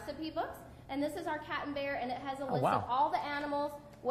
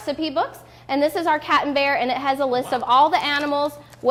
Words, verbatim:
recipe books, and this is our cat and bear, and it has a list oh, wow. of all the animals,